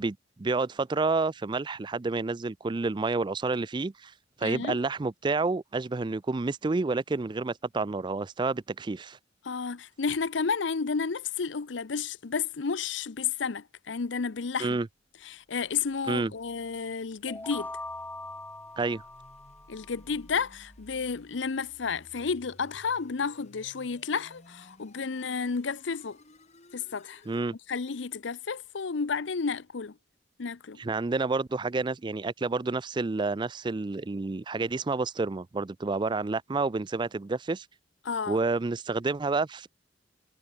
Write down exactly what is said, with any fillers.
بي- بيقعد فترة في ملح لحد ما ينزل كل المية والعصارة اللي فيه، فيبقى امم. اللحم بتاعه أشبه إنه يكون مستوي ولكن من غير ما يتحط على النار، هو استوى بالتجفيف. اه، نحن كمان عندنا نفس الأكلة، بس بس مش بالسمك، عندنا باللحم. امم. آه اسمه امم. آه الجديد. أيوه. الجديد ده ب... لما في... في عيد الأضحى بناخد شوية لحم وبنجففه في السطح، امم. نخليه يتجفف وبعدين ناكله ناكله. احنا عندنا برضو حاجة نفس، يعني أكلة برضو نفس ال... نفس ال... الحاجة دي اسمها بسطرمة، برضو بتبقى عبارة عن لحمة وبنسيبها تتجفف، اه. وبنستخدمها بقى